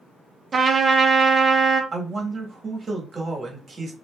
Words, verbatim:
I wonder who he'll go and kiss